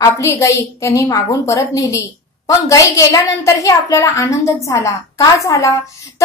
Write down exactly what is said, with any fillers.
आपली गाई त्यांनी मागून परत नेली. पण गाई गेल्यानंतरही आपल्याला आनंदच झाला. का झाला?